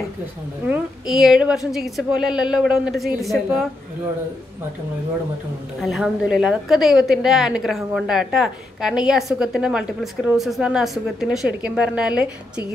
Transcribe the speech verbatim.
ഈ ഏഴു വർഷം ചികിത്സ പോലെ അല്ലല്ലോ ഇവിടെ വന്നിട്ട് ചികിത്സിച്ചപ്പോ? അൽഹംദുലില്ലാ, അതൊക്കെ ദൈവത്തിന്റെ അനുഗ്രഹം കൊണ്ടാട്ടാ. കാരണം ഈ അസുഖത്തിന്, മൾട്ടിപ്പിൾ സ്ക്ലെറോസിസ് എന്ന് പറഞ്ഞ അസുഖത്തിന് ശരിക്കും പറഞ്ഞാല്